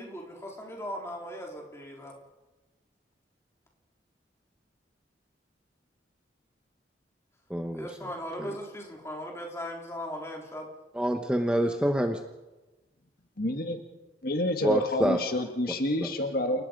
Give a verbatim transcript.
بود میخواستم یه راهنمایی ازت بگیرم. اشتمال حالا بذار چیز میکنم، حالا بهت زنگ میزنم، حالا امشب آنتن نداشتم همیشه میدونی میدونی چرا خاموش شد گوشیش؟ چون قرار